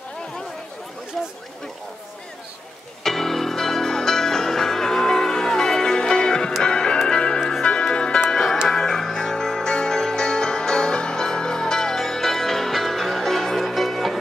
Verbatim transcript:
(no speech)